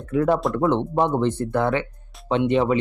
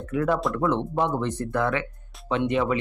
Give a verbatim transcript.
ಕ್ರೀಡಾಪಟುಗಳು ಭಾಗವಹಿಸಿದ್ದಾರೆ. ಪಂದ್ಯಾವಳಿ